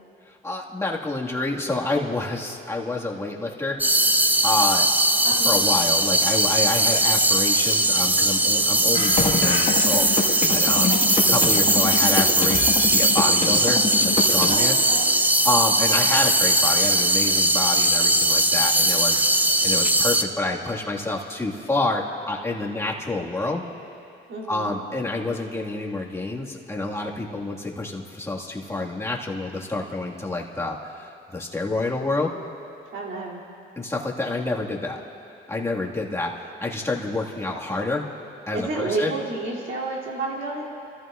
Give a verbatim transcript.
Uh, medical injury. So I was I was a weightlifter uh, for a while. Like I, I, I had aspirations because um, I'm I'm only twenty-nine years old. But um, a couple of years ago, I had aspirations to be a bodybuilder, like a strongman. Um, and I had a great body. I had an amazing body and everything like that. And it was and it was perfect. But I pushed myself too far uh, in the natural world. Um, and I wasn't getting any more gains. And a lot of people, once they push themselves too far in the natural world, they start going to like the the steroidal world oh, no. and stuff like that. And I never did that. I never did that. I just started working out harder as Is a person. Is it legal to use steroids in bodybuilding?